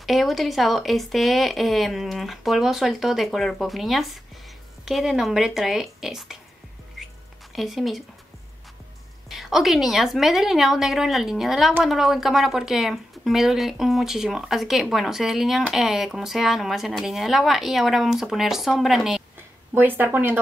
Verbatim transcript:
He utilizado este eh, polvo suelto de Colourpop, niñas, que de nombre trae este, ese mismo. Ok, niñas, me he delineado negro en la línea del agua. No lo hago en cámara porque me duele muchísimo. Así que, bueno, se delinean eh, como sea, nomás en la línea del agua. Y ahora vamos a poner sombra negra. Voy a estar poniendo